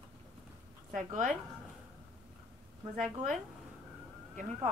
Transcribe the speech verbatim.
Is that good? Was that good? Give me pause.